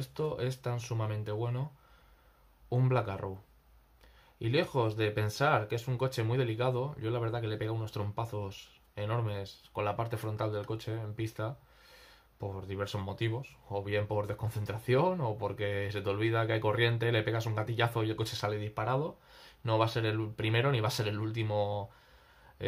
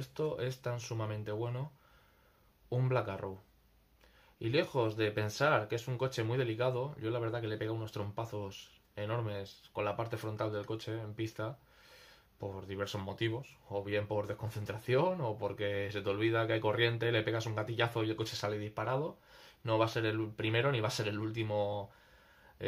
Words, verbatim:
Esto es tan sumamente bueno, un Black Arrow. Y lejos de pensar que es un coche muy delicado, yo la verdad que le he pegado unos trompazos enormes con la parte frontal del coche en pista por diversos motivos, o bien por desconcentración o porque se te olvida que hay corriente, le pegas un gatillazo y el coche sale disparado. No va a ser el primero ni va a ser el último